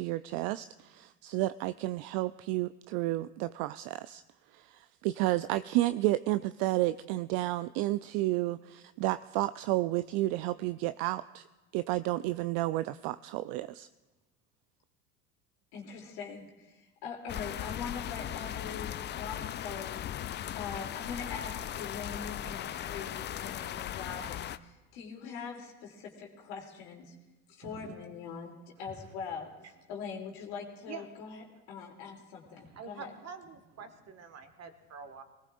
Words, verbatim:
your test so that I can help you through the process. Because I can't get empathetic and down into that foxhole with you to help you get out if I don't even know where the foxhole is. Interesting. Uh, all right, I want to let everybody also, uh, I'm going to ask Elaine and Robin, do you have specific questions for Mignon as well? Elaine, would you like to yeah. go ahead um, ask something? I have had this question in my head for a while.